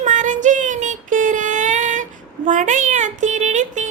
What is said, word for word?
மறைஞ்சு நிற்கிற வடைய திருடி